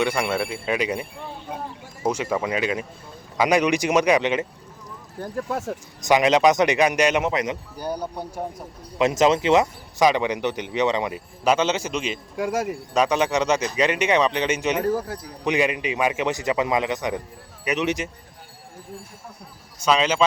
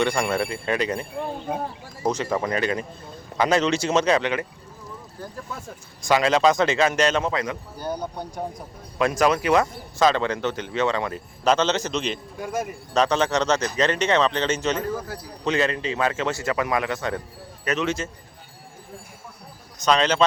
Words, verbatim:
वगैरे सांगणार आहे ते या ठिकाणी होऊ शकतं आपण या ठिकाणी. अण्णा जोडीची किंमत काय आपल्याकडे? सांगायला पासष्ट आहे का आणि द्यायला मग फायनल पंचावन्न किंवा साठ पर्यंत होतील व्यवहारामध्ये. दाताला कसे दोघे? दाताला करदात आहेत. गॅरंटी काय आपल्याकडे? इंचवाली फुल गॅरंटी. मार्के बशीचे आपण मालक असणार आहेत. या जोडीचे सांगायला